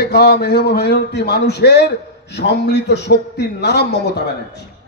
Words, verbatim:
মেহনতি মানুষের সম্মিলিত শক্তির নাম মমতা ব্যানার্জি।